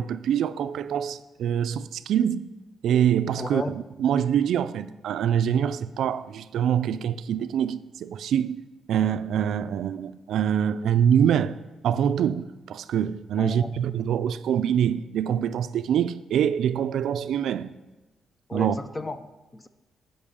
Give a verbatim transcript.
plusieurs compétences euh, soft skills. Et parce que Ouais. moi, je le dis en fait, un, un ingénieur, c'est pas justement quelqu'un qui est technique, c'est aussi un, un, un, un humain avant tout. Parce que un ingénieur, il doit aussi combiner les compétences techniques et les compétences humaines. Oui, Alors, exactement.